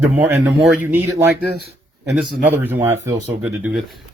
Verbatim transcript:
The more and the more you need it like this, and this is another reason why it feels so good to do this.